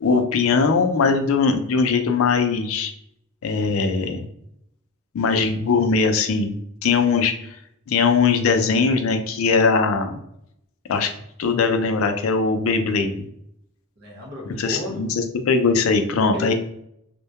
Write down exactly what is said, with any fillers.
o peão, mas de um, de um jeito mais, é, mais gourmet, assim. Tinha uns, tinha uns desenhos, né, que era, eu acho que tu deve lembrar, que era o Beyblade. Lembro, Não sei se, pô, não sei se tu pegou isso aí, pronto. Aí,